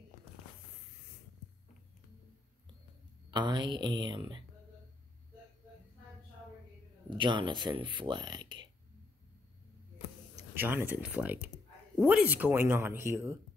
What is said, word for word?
I am Jonathan Flagg. Jonathan Flagg? What is going on here?